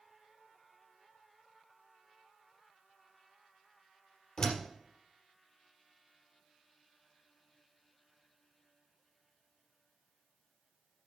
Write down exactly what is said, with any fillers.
(no speech)